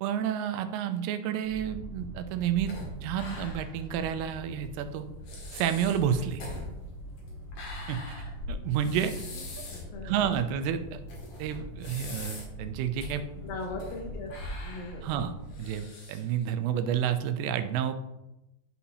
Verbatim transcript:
पण अ, आता आमच्या इकडे आता नेहमी छान बॅटिंग करायला यायचा तो सॅम्युअल भोसले. म्हणजे बरोबर. हां, त्याचे ते अ, त्यांचे जे काही नावात हां, म्हणजे त्यांनी धर्म बदलला असला तरी आडनाव